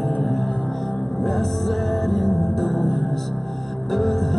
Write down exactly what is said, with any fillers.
Rested indoors.